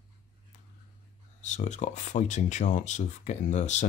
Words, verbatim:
So it's got a fighting chance of getting the centre